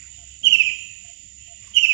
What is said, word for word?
(no speech)